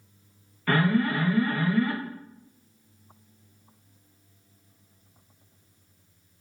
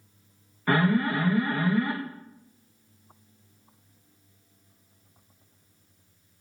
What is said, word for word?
(no speech)